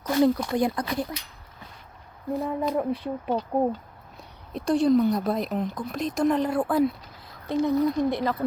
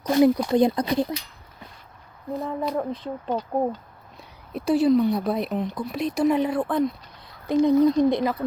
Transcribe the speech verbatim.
Kunin ko pa yan. Okay, oh. Nilalaro ni Shupo ko. Ito yun mga bay. Oh. Kompleto na laruan. Tingnan nyo, hindi na ako